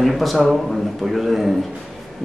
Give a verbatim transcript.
El año pasado, en apoyo de